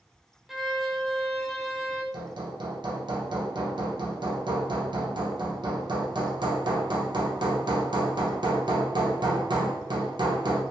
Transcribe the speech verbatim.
(no speech)